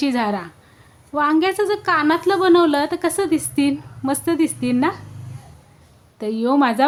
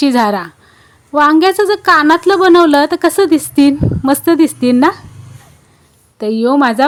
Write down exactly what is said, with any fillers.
ची झारा. वांग्याचं जर कानातलं बनवलं तर कसं दिसतील, मस्त दिसतील ना. तर यो माझा